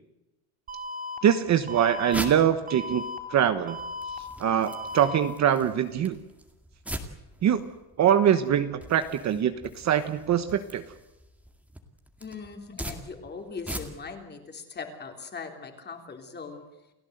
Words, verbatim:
This is why I love taking travel, uh, talking travel with you. You always bring a practical yet exciting perspective. Mm, and you always remind me to step outside my comfort zone